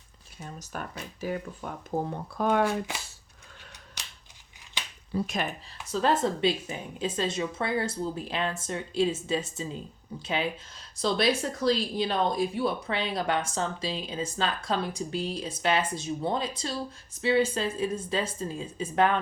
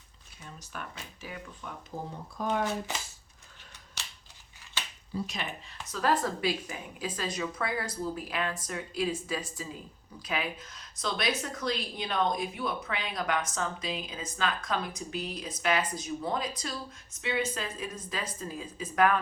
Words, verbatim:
Okay, I'm gonna stop right there before I pull more cards. Okay, so that's a big thing. It says your prayers will be answered. It is destiny. Okay, so basically, you know, if you are praying about something and it's not coming to be as fast as you want it to, Spirit says it is destiny. It's bound